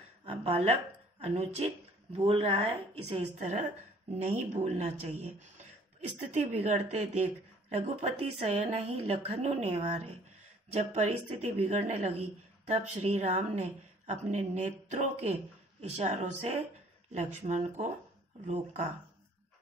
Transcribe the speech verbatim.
अब बालक अनुचित बोल रहा है, इसे इस तरह नहीं बोलना चाहिए। स्थिति बिगड़ते देख रघुपति शयन ही लखनऊ नेवारे। जब परिस्थिति बिगड़ने लगी तब श्री राम ने अपने नेत्रों के इशारों से लक्ष्मण को रोका।